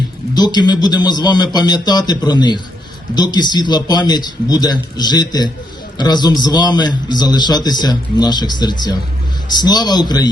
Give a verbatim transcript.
Доки ми будемо з вами пам'ятати про них, доки світла пам'ять буде жити разом з вами і залишатися в наших серцях. Слава Україні!